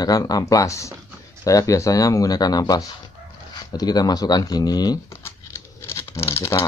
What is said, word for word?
Menggunakan amplas. Saya biasanya menggunakan amplas. Jadi kita masukkan gini. Nah, kita